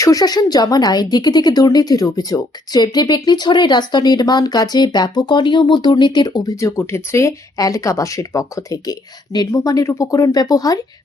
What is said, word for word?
সুশাসন জমানায় দিকে দিকে দুর্নীতির অভিযোগ। চেবড়ি পেকনিছড়ে রাস্তা নির্মাণ কাজে ব্যাপক অনিয়ম ও দুর্নীতির অভিযোগ উঠেছে এলাকাবাসীর পক্ষ থেকে। নিম্নমানের উপকরণ ব্যবহার,